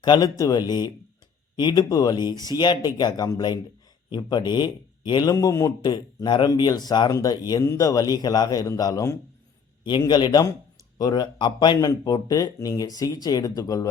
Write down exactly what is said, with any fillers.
கழுத்து வலி, இடுப்பு வலி, சியாட்டிக்கா கம்ப்ளைண்ட், இப்படி எலும்பு மூட்டு நரம்பியல் சார்ந்த எந்த வலிகளாக இருந்தாலும் எங்களிடம் ஒரு அப்பாயின்மெண்ட் போட்டு நீங்கள் சிகிச்சை எடுத்துக்கொள்வது